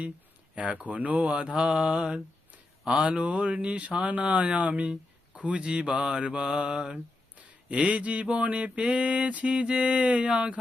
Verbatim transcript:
এখনো আধার, আলোর নিশানায় আমি খুঁজি বারবার। এই জীবনে পেয়েছি যে আঘাত